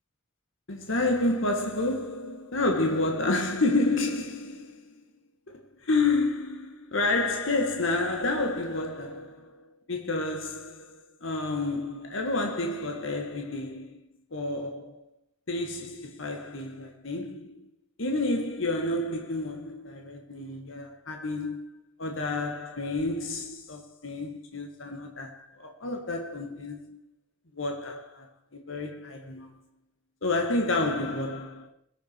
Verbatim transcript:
Is that even possible? That would be water. Right? Yes, now that would be water. Because um, everyone takes water every day for three hundred sixty-five days, I think. Even if you're not taking water directly, you're having other drinks, soft drink, juice, and all that. All of that contains water at a very high amount. So I think that would be water.